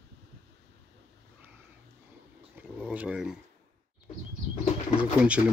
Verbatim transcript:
Продолжаем. Закончили